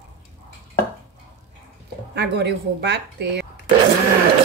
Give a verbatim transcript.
Agora eu vou bater.